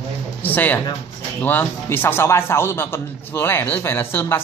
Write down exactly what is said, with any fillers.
C à? Đúng không? Vì sáu sáu ba sáu rồi mà còn số lẻ nữa phải là Sơn ba